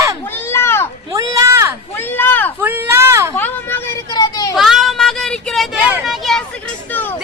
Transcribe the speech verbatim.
முல்லா முல்லா ஃபுல்லா ஃபுல்லா பாவமாக இருக்கிறது பாவமாக இருக்கிறது. தேவனாகிய இயேசு கிறிஸ்து